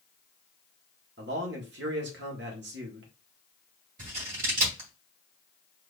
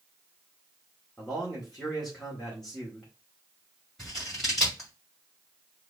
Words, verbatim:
A long and furious combat ensued.